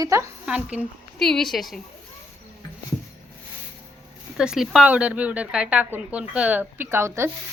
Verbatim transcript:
इथं आणखीन ती विशेष आहे. तसली पावडर बिवडर काय टाकून कोण क पिकावतच